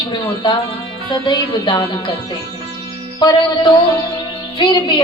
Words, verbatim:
होता सदैव दान करते, परंतु फिर भी